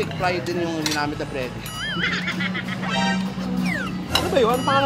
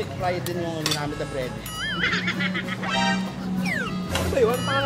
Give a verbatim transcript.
Fry din yung ginamit na bread. Ano ba yun?